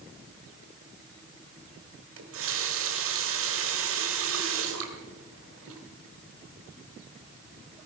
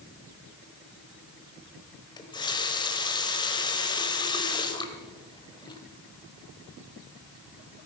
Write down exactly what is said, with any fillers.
(no speech)